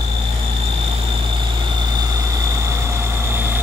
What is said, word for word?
(no speech)